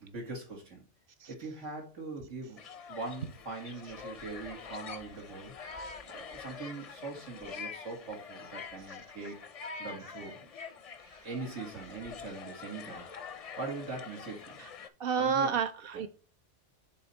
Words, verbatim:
Biggest question. If you had to give one final message to every farmer in the world, something so simple yet so powerful that can take them through any season, any challenges, anytime, what will that message be? What will Uh, you I, say?